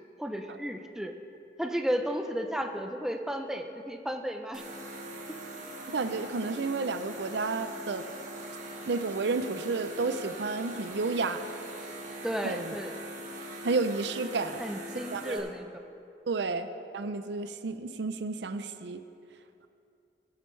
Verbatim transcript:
或者是日式，它这个东西的价格就会翻倍，就可以翻倍卖。我感觉可能是因为两个国家的那种为人处事都喜欢很优雅，对对，很有仪式感，很精致的那种。对，两个民族就惺惺惺相惜。